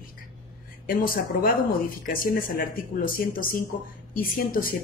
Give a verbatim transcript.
Hemos aprobado modificaciones al artículo ciento cinco y ciento siete